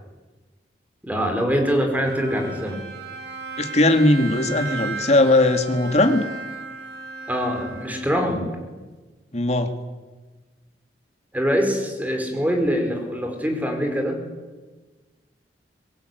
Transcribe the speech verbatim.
لا، لو هي تقدر فعلا ترجع بالزمن. اغتيال مين؟ رئيس انهي رئيس؟ آه، اسمه ترامب؟ اه، مش ترامب. الله. الرئيس اسمه ايه اللي اللي اغتيل في امريكا ده؟